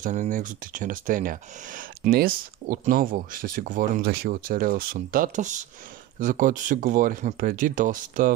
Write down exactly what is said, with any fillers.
на екзотични растения. Днес отново ще си говорим за Хилоцереус undulata, за който си говорихме преди доста